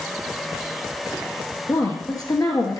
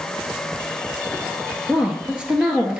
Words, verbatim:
Oh, what's the matter?